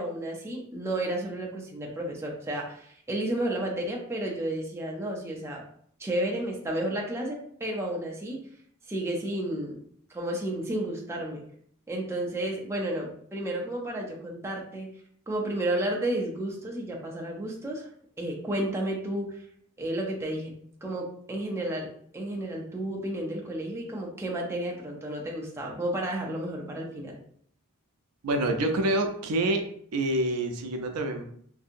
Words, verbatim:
aún así no era solo la cuestión del profesor, o sea, él hizo mejor la materia, pero yo decía, no, sí, o sea, chévere, me está mejor la clase, pero aún así sigue sin, como sin, sin gustarme. Entonces, bueno, no, primero como para yo contarte, como primero hablar de disgustos y ya pasar a gustos, eh, cuéntame tú eh, lo que te dije, como en general, en general tu opinión del colegio y como qué materia de pronto no te gustaba, como para dejarlo mejor para el final. Bueno, yo creo que, eh, siguiendo también